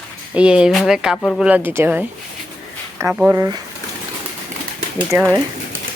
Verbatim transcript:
এই এইভাবে কাপড়গুলো দিতে হয়, কাপড় দিতে হবে।